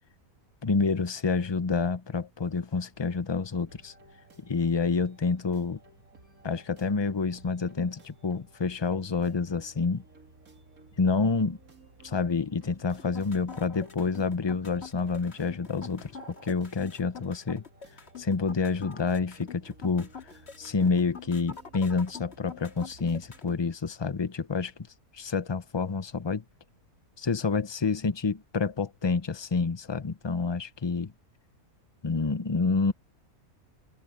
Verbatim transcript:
primeiro se ajudar para poder conseguir ajudar os outros. E aí eu tento, acho que até é meio egoísta, mas eu tento, tipo, fechar os olhos assim e não, sabe, e tentar fazer o meu para depois abrir os olhos novamente e ajudar os outros, porque o que adianta você sem poder ajudar e fica, tipo, se meio que pensando sua própria consciência por isso, sabe? Tipo, acho que de certa forma só vai, você só vai se sentir prepotente assim, sabe? Então acho que. hum, hum,